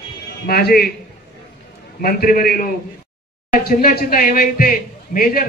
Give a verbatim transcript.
మాజీ మంత్రివర్యులు చిన్న చిన్న ఏవైతే మేజర్